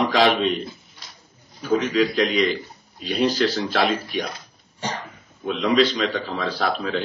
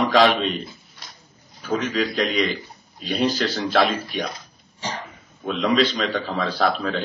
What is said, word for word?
काज भी थोड़ी देर के लिए यहीं से संचालित किया, वो लंबे समय तक हमारे साथ में रहे।